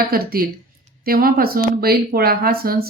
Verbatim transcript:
करतील. तेव्हापासून बैलपोळा हा सण